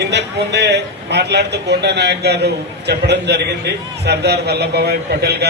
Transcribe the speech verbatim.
ఇంతకు ముందే మాట్లాడుతూ కోటా నాయక్ గారు చెప్పడం జరిగింది, సర్దార్ వల్లభాయ్ పటేల్ గారు